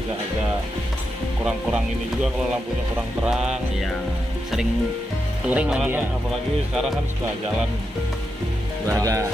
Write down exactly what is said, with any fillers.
agak-agak kurang-kurang ini juga kalau lampunya kurang terang. Iya, sering touring lagi ya. Apalagi sekarang kan suka jalan warga